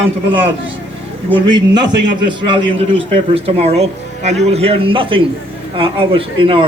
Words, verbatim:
To the lads, you will read nothing of this rally in the newspapers tomorrow, and you will hear nothing uh, of it in our